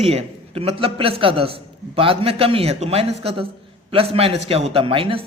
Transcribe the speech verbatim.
है तो मतलब प्लस का दस, बाद में कमी है तो माइनस का दस, प्लस माइनस क्या होता है माइनस,